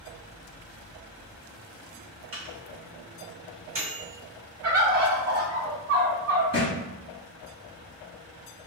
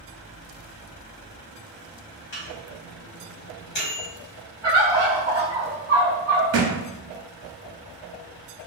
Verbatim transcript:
(no speech)